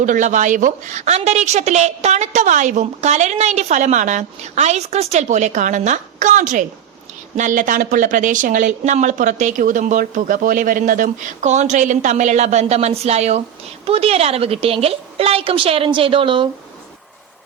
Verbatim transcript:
ചൂടുള്ള വായുവും അന്തരീക്ഷത്തിലെ തണുത്ത വായുവും കലരുന്നതിന്റെ ഫലമാണ് ഐസ് ക്രിസ്റ്റൽ പോലെ കാണുന്ന കോൺട്രെയിൽ. നല്ല തണുപ്പുള്ള പ്രദേശങ്ങളിൽ നമ്മൾ പുറത്തേക്ക് ഊതുമ്പോൾ പുക പോലെ വരുന്നതും കോൺട്രെയിലും തമ്മിലുള്ള ബന്ധം മനസ്സിലായോ? പുതിയൊരറിവ് കിട്ടിയെങ്കിൽ ലൈക്കും ഷെയറും ചെയ്തോളൂ.